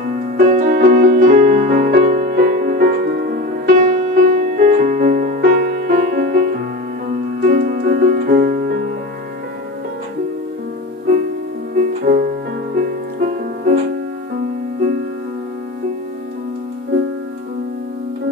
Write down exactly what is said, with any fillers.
(no speech)